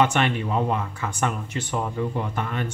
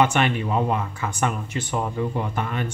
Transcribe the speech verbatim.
挂在你娃娃卡上了，就说如果答案